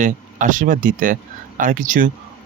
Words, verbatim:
আশীর্বাদ দিতে আর কিছু